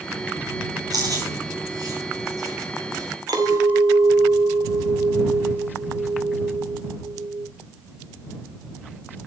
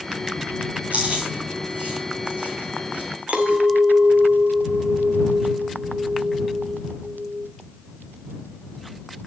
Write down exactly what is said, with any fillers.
(no speech)